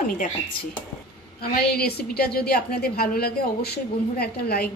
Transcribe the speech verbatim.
আমি দেখাচ্ছি। আমার এই রেসিপিটা যদি আপনাদের ভালো লাগে অবশ্যই বন্ধুরা একটা লাইক